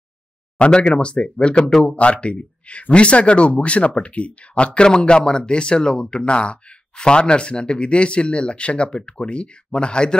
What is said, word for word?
అందరికీ నమస్తే, welcome to RTV. Visa గడువు ముగిసినప్పటికీ అక్రమంగా మన దేశంలో ఉంటున్న ఫారినర్స్ని అంటే విదేశీయుల్ని లక్ష్యంగా పెట్టుకొని మన హైదరాబాద్